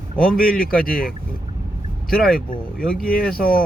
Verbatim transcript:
원베일리까지 드라이브, 여기에서